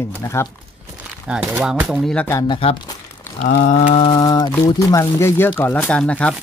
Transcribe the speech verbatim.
นะครับอ่าเดี๋ยววางไว้ตรงนี้แล้วกันนะครับดูที่มันเยอะๆก่อนแล้วกันนะครับ